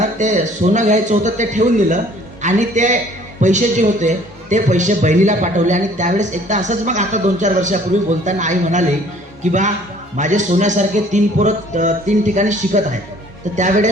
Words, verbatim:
ते सोनं घ्यायचं होतं ते ठेवून दिलं आणि ते पैसे जे होते ते पैसे बहिणीला पाठवले. आणि त्यावेळेस एकदा असंच मग आता दोन चार वर्षापूर्वी बोलताना आई म्हणाली की बा माझे सोन्यासारखे तीन पोरं तीन ठिकाणी शिकत आहेत. तर त्यावेळेस